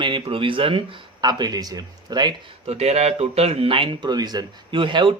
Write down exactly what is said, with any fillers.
એની provision આપેલી છે, right. તો there are total nine provision. You have